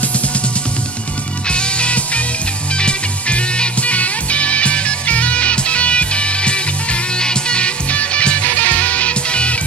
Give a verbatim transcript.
(no speech)